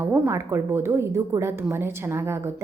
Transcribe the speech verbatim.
ನಾವು ಮಾಡ್ಕೊಳ್ಬೋದು. ಇದು ಕೂಡ ತುಂಬಾ ಚೆನ್ನಾಗಾಗುತ್ತೆ.